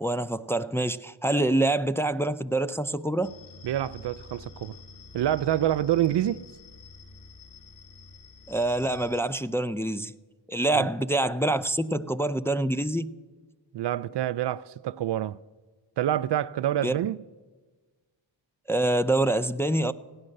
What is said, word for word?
وانا فكرت ماشي. هل اللاعب بتاعك بيلعب في الدوريات الخمسه الكبرى؟ بيلعب في الدوريات الخمسه الكبرى. اللاعب بتاعك بيلعب في الدوري الانجليزي؟ آه لا، ما بيلعبش في الدوري الانجليزي. اللاعب بتاعك بيلعب في السته الكبار في الدوري الانجليزي؟ اللاعب بتاعي بيلعب في السته الكبار. اه انت اللاعب بتاعك دوري بيلعب اسباني؟ آه دوري اسباني اه.